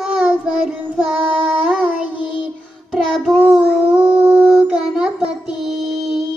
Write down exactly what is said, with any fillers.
வருவாயே பிரபு கணபதி.